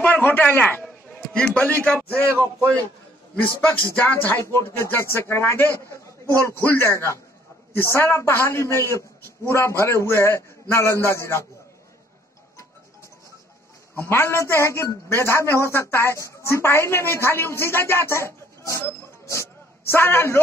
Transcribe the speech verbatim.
पर घोटाला ये बलि का से कोई निष्पक्ष जांच हाईकोर्ट के जज से करवा दे, पोल खुल जाएगा कि सारा बहाली में ये पूरा भरे हुए है नालंदा जिला को। हम मान लेते हैं कि मेधा में हो सकता है, सिपाही में भी खाली उसी का जात है। सारा लोग